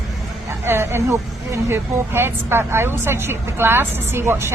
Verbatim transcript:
uh, in her in her paw pads, but I also check the glass to see what